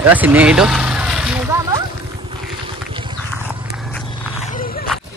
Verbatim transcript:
sini itu.